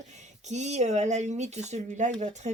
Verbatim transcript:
qui, euh, à la limite, celui-là, il va très